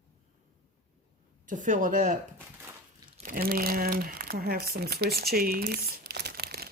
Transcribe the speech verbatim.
to fill it up. And then I have some Swiss cheese.